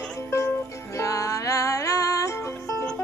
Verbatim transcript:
(no speech)